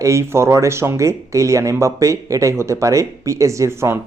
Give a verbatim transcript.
এই ফরওয়ার্ডের সঙ্গে Kylian Mbappe, এটাই হতে পারে পিএসজির ফ্রন্ট।